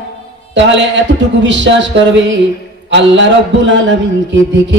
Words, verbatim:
তাহলে এতটুকু বিশ্বাস করবে আল্লাহ রাব্বুল আলামিনকে দেখে